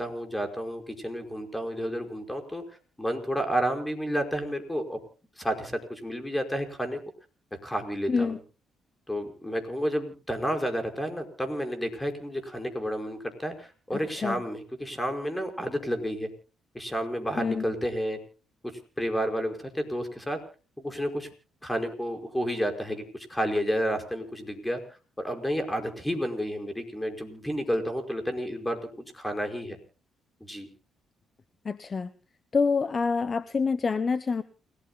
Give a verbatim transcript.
हूँ, जाता हूँ, किचन में घूमता हूँ, इधर-उधर घूमता हूँ, तो मन थोड़ा आराम भी मिल जाता है मेरे को और साथ ही साथ कुछ मिल भी जाता है खाने को, मैं खा भी लेता हूँ। हुँ। तो मैं कहूँगा जब तनाव ज़्यादा रहता है ना, तब मैंने देखा है कि मुझे खाने का बड़ा मन करता है और एक अच्छा। शाम में, क्योंकि शाम में ना आदत लग गई है कि शाम में बाहर हुँ। निकलते हैं, कुछ परिवार वालों के साथ या दोस्त के साथ, तो कुछ ना कुछ खाने को हो ही जाता है कि कुछ खा लिया जाए, रास्ते में कुछ दिख गया और अब ना ये आदत ही बन गई है मेरी कि मैं जब भी निकलता हूँ तो लगता है नहीं इस बार तो कुछ खाना ही है। जी। अच्छा, तो अ, आपसे मैं जानना चाहूँ